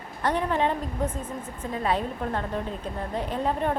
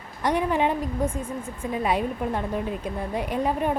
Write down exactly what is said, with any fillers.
അങ്ങനെ Malayalam big boss season സിക്സിൻ്റെ ലൈവിൽ ഇപ്പോൾ നടന്നുകൊണ്ടിരിക്കുന്നത് എല്ലാവരും